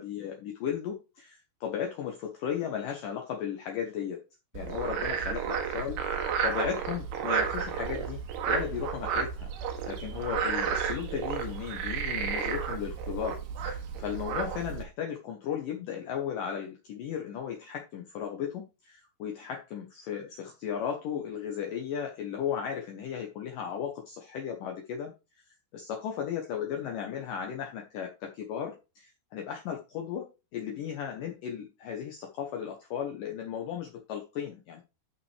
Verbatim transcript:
بي بيتولدوا طبيعتهم الفطرية ما لهاش علاقة بالحاجات ديّة، يعني هو ربنا خلق أطفال طبيعتهم ما يعرفوش الحاجات دي ولا بيروحوا ناحيتها، لكن هو ال السلوك ده بييجي منين؟ بييجي من نظرتهم للكبار، فالموضوع فعلًا محتاج الcontrol يبدأ الأول على الكبير إن هو يتحكم في رغبته، ويتحكم في في اختياراته الغذائية اللي هو عارف إن هي هيكون ليها عواقب صحية بعد كده. الثقافة ديّة لو قدرنا نعملها علينا إحنا ك ككبار، هنبقى إحنا القدوة اللي بيها ننقل هذه الثقافة للأطفال، لإن الموضوع مش بالتلقين، يعني